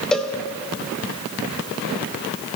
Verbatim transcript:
(no speech)